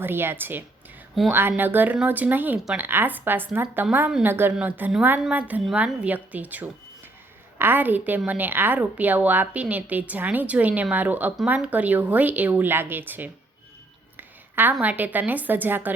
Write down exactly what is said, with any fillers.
ભર્યા છે. હું આ નગરનો જ નહીં પણ આસપાસના તમામ નગરનો ધનવાનમાં ધનવાન વ્યક્તિ છું. આ રીતે મને આ રૂપિયાઓ આપીને તે જાણી જોઈને મારું અપમાન કર્યું હોય એવું લાગે છે. આ માટે તને સજા કરવી